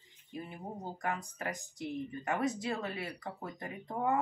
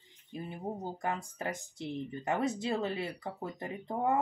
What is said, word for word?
и у него вулкан страстей идет. А вы сделали какой-то ритуал,